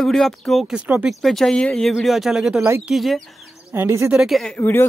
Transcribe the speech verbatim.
video आपको किस topic पे चाहिए, ये वीडियो अच्छा लगे तो लाइक कीजिए एंड इसी तरह के वीडियोस